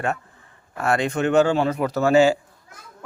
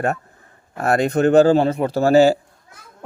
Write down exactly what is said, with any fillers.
আর এই পরিবারের মানুষ বর্তমানে